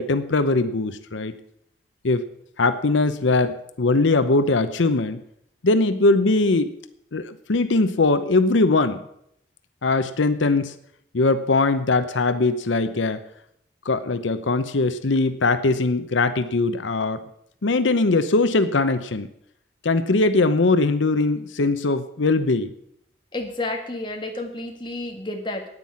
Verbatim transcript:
temporary boost, right? If happiness were only about a achievement, then it will be fleeting for everyone. Uh, strengthens your point that habits like a co- like a consciously practicing gratitude or maintaining a social connection can create a more enduring sense of well-being. Exactly, and I completely get that.